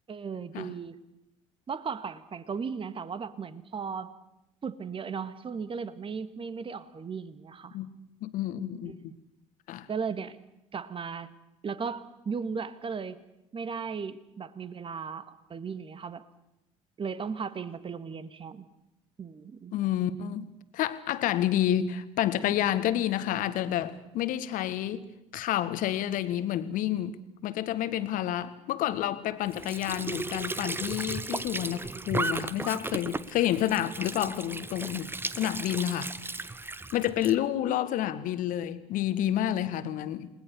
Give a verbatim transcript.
เออดีค่ะเมื่อก่อนปั่นปั่นก็วิ่งนะแต่ว่าแบบเหมือนพอฝุ่นมันเยอะเนาะช่วงนี้ก็เลยแบบไม่ไม่ไม่ได้ออกไปวิ่งอย่างเงี้ยค่ะอืมอืมอืมอืมอืมอืมค่ะก็เลยเนี่ยกลับมาแล้วก็ยุ่งด้วยก็เลยไม่ได้แบบมีเวลาออกไปวิ่งเลยค่ะแบบเลยต้องพาตัวเองไปไปโรงเรียนแทนอืมอืมถ้าอากาศดีๆปั่นจักรยานก็ดีนะคะอาจจะแบบไม่ได้ใช้เข่าใช้อะไรอย่างนี้เหมือนวิ่งมันก็จะไม่เป็นภาระเมื่อก่อนเราไปปั่นจักรยานอยู่กันปั่นที่ที่สุวรรณภูมิอะค่ะไม่ทราบเคยเคยเห็นสนามหรือเปล่าตรงตรงสนามบินนะคะมันจะเป็นลู่รอบสนามบินเลยดีดีมากเลยค่ะตรงนั้น